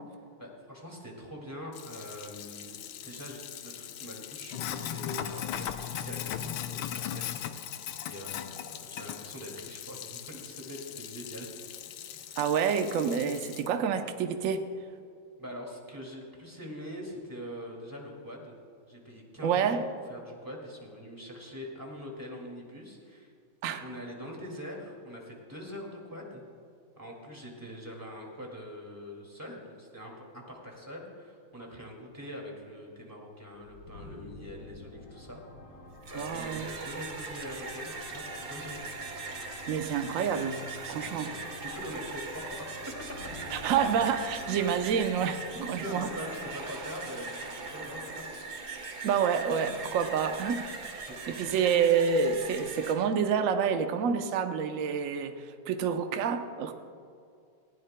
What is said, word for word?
Bah, franchement, c'était trop bien. Euh, déjà, le truc qui m'a le plus choqué, c'est euh, j'ai l'impression d'être riche, quoi. C'était génial. Ah ouais, comme, euh, c'était quoi comme activité? Bah alors, ce que j'ai le plus aimé, c'était euh, déjà le quad. J'ai payé quinze euros Ouais. pour faire du quad. Ils sont venus me chercher à mon hôtel en minibus. On est allé dans le désert. On a fait deux heures de quad. En plus, j'étais, j'avais un quad euh, seul, donc c'était un, un par personne. On a pris un goûter avec le thé marocain, le pain, le miel, les olives, tout ça. Franchement, c'était Ah, deux heures de voyage en quad, tout ça, deux heures. mais c'est incroyable, franchement. Du coup, on a fait trois fois. Ah bah, j'imagine, ouais, Du coup, franchement. ça, pourquoi pas le faire? Ben, pourquoi pas le faire? Bah ouais, ouais, pourquoi pas. Et puis c'est c'est c'est comment le désert là-bas? Il est comment le sable? Il est plutôt roca?